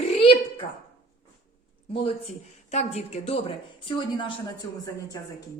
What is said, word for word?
Рібка! Молодці. Так, дітки, добре. Сьогодні наше на цьому заняття закінчено.